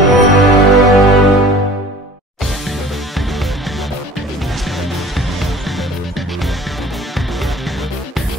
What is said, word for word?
(no speech)